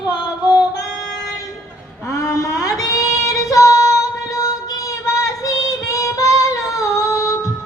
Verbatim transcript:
ভগবান আমাদের